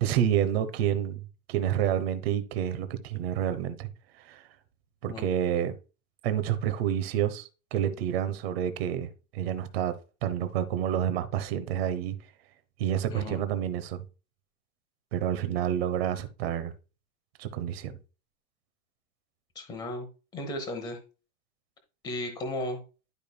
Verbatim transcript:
decidiendo quién, quién es realmente y qué es lo que tiene realmente. Mm, Porque hay muchos prejuicios que le tiran sobre que ella no está tan loca como los demás pacientes ahí y ella se cuestiona ujú. también eso, pero al final logra aceptar su condición. Suena interesante. ¿Y cómo?